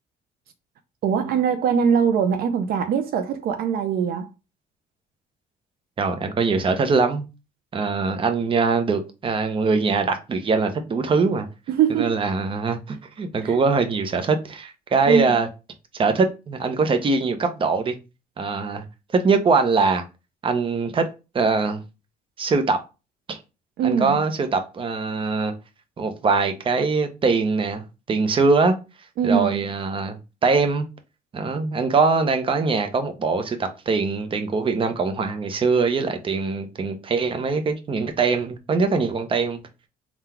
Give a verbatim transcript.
Ủa anh ơi, quen anh lâu rồi mà em còn chả biết sở thích của anh là gì vậy? Rồi, anh có nhiều sở thích lắm. Ờ, anh à, được à, người nhà đặt biệt danh là thích đủ thứ mà, cho nên là anh cũng có hơi nhiều sở thích. Cái Ừ. à, sở thích anh có thể chia nhiều cấp độ đi. Ờ, thích nhất của anh là anh thích à, sưu tập. Ừ. Anh có sưu tập ờ, một vài cái tiền nè, tiền xưa á, Ừ. rồi ờ, tem đó. Anh có đang có ở nhà có một bộ sưu tập tiền tiền của Việt Nam Cộng Hòa ngày xưa, với lại tiền tiền tem, mấy cái những cái tem có rất là nhiều con tem.